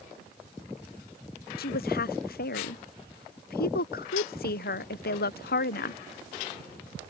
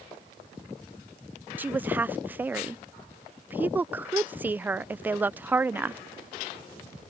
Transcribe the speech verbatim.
She was half fairy. People could see her if they looked hard enough.